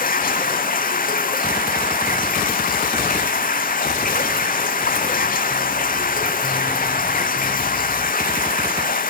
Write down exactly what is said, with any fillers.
(no speech)